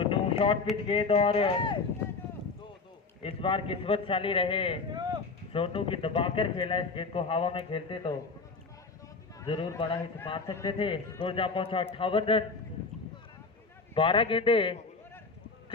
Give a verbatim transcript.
No shot pitch गेंद और इस बार किस्मतशाली रहे सोनू की, दबाकर खेला इस गेंद को। हवा में खेलते तो जरूर बड़ा हिट मार सकते थे। स्कोर जा पहुंचा अट्ठावन रन। बारह गेंदे